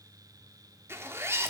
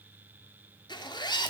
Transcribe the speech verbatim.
(no speech)